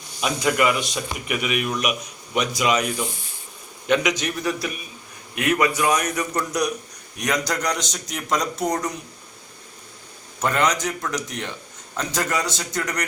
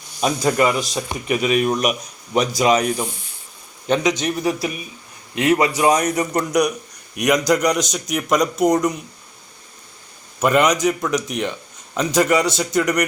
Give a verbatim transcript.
അന്ധകാര ശക്തിക്കെതിരെയുള്ള വജ്രായുധം. എൻ്റെ ജീവിതത്തിൽ ഈ വജ്രായുധം കൊണ്ട് ഈ അന്ധകാര ശക്തിയെ പലപ്പോഴും പരാജയപ്പെടുത്തിയ, അന്ധകാര ശക്തിയുടെ മേൽ